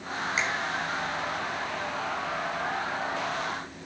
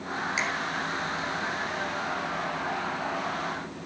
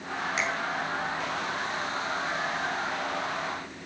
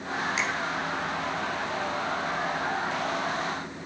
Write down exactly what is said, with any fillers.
(no speech)